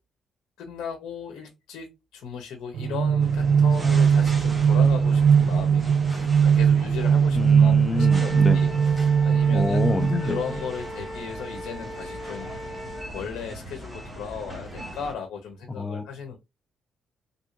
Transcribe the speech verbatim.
끝나고 일찍 주무시고 이런 패턴으로 다시 좀 돌아가고 싶은 마음이 아 계속 유지를 하고 싶은 마음이 크신 네. 건지 어 아니면은 네네. '그런 거를 대비해서 이제는 다시 좀 원래 스케줄로 돌아와야 될까?'라고 좀 생각을 어. 하시는